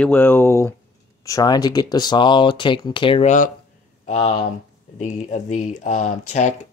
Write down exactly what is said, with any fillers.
We will try to get this all taken care of. Um, the uh, the um, tech